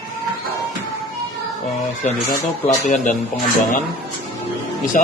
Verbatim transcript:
Uh, selanjutnya tuh pelatihan dan pengembangan. Bisa